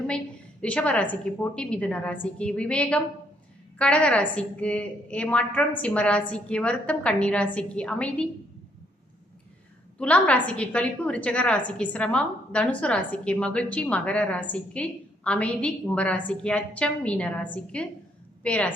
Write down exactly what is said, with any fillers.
ரிஷப ராசிக்கு போட்டி, மிதுன ராசிக்கு விவேகம், கடக ராசிக்கு ஏமாற்றம், சிம்ம ராசிக்கு வருத்தம், கன்னி ராசிக்கு அமைதி, துலாம் ராசிக்கு கழிப்பு, விருச்சக ராசிக்கு சிரமம், தனுசு ராசிக்கு மகிழ்ச்சி, மகர ராசிக்கு அமைதி, கும்பராசிக்கு அச்சம், மீன ராசிக்கு பேராசி.